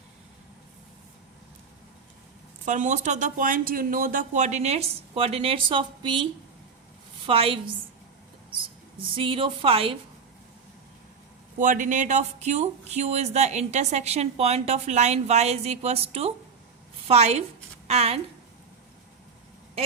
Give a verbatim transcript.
For most of the point you know the coordinates. Coordinates of P five zero five. Coordinate of Q. Q is the intersection point of line y is equals to five, and